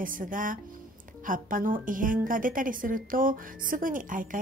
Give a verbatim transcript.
ですが、葉っぱの異変が出たりするとすぐに愛